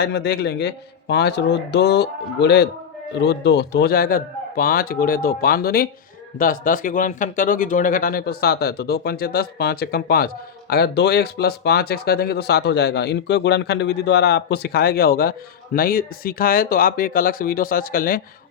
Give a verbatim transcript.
में देख लेंगे पाँच रूट दो गुणे रूट दो तो हो जाएगा पाँच गुणे दो, पाँच दूनी दस, दस के गुणनखंड करोगे जोड़ने घटाने पर सात है तो दो पंचे दस, पाँच एकम पाँच। अगर दो एक्स प्लस पाँच एक्स कर देंगे तो सात हो जाएगा। इनको गुणनखंड विधि द्वारा आपको सिखाया गया होगा, नहीं सीखा है तो आप एक अलग से वीडियो सर्च कर लें